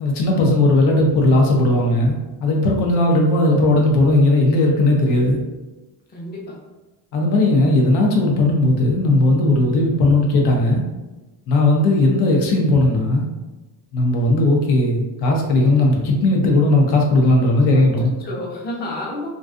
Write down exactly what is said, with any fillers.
அந்த சின்ன பசங்க ஒரு விளையாட்டுக்கு பொருள் ஆசைப்படுவாங்க. அதுக்கப்புறம் கொஞ்ச நாள் இருக்கும். அதுக்கப்புறம் உடஞ்சு போகும். எங்கே எங்கே இருக்குன்னே தெரியாது. கண்டிப்பா. அது மாதிரிங்க எதனாச்சும் ஒண்ணு பண்ணும்போது, நம்ம வந்து ஒரு உதவி பண்ணணும்னு கேட்டாங்க. நான் வந்து எந்த எக்ஸ்ட்ரீம் போனேன்னா, நம்ம வந்து ஓகே காசு கிடைக்கும்னு நம்ம கிட்னி வித்து கூட நம்ம காசு குடுக்கலான்ற மாரி எறங்கிட்டோம். அச்சச்சோ! ஆரம்ப